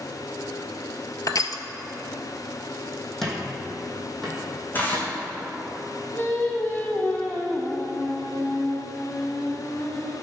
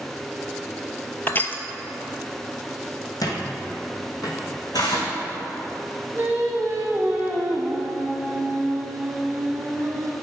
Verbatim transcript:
(no speech)